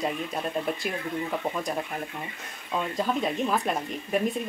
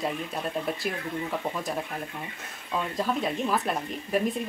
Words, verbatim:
चाहिए। ज़्यादातर बच्चे और बुजुर्गों का बहुत ज़्यादा ख्याल रखना है और जहाँ भी जाइए मास्क लगाइए। गर्मी से भी